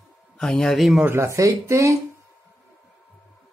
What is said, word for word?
Añadimos el aceite